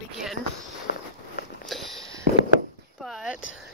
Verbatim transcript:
again. But